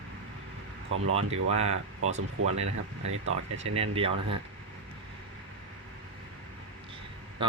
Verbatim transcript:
ความร้อนถือว่าพอสมควรเลยนะครับอันนี้ต่อแค่ชแนลเดียวนะฮะก็